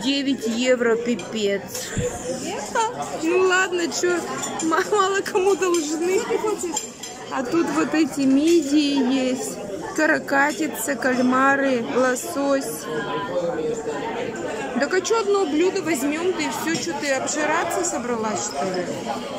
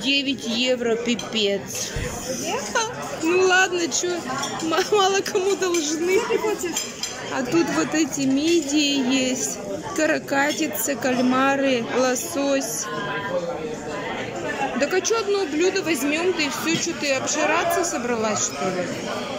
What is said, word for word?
девять евро, пипец. Ну ладно, что, мало кому должны. А тут вот эти мидии есть. Каракатица, кальмары, лосось. Так а что одно блюдо возьмем-то и все? Что ты обжираться собралась, что ли?